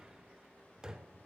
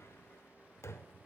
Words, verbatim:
(no speech)